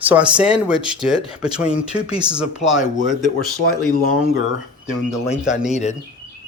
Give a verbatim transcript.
So I sandwiched it between two pieces of plywood that were slightly longer than the length I needed.